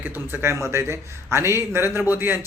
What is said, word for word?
की तुमचं काय मत आहे ते. आणि नरेंद्र मोदी यांची